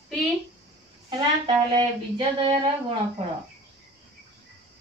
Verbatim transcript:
T है बीजद्वयर गुणफल